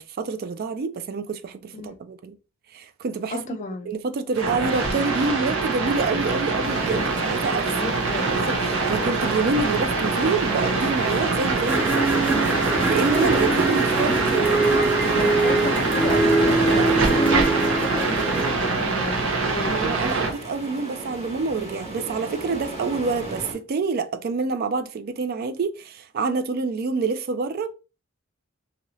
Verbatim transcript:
فترة الرضاعة دي، بس أنا ما كنتش باحب الفطام إمم. أبدًا، كنت آه باحس إن طبعًا. إن فترة الرضاعة دي رابطاني بيه رابطة جميلة أوي، أوي، أوي بجد مش عايزة أعكسه، أنا كنت اليومين اللي باخده فيهم باقضيهم عياط زي ما باقول لِك لإن أنا لقيت إن أنا فعلًا اللي هو أنا قضيت أول يوم بس عند ماما ورجعت، بس على فكرة ده في أول ولد بس، التاني لأ، كمّلنا مع بعض في البيت هنا عادي، قعدنا طول اليوم نلِف برّه